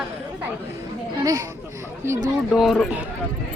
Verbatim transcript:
ನೋಡಿ ಇದು ಡೋರು